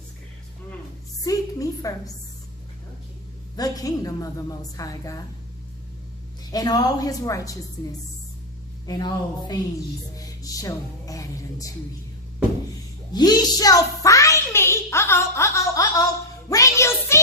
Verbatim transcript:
Mm. Seek me first, okay. the kingdom of the Most High God, and all his righteousness, and all things shall be added unto you. Ye shall find me, uh-oh, uh-oh, uh-oh, when you see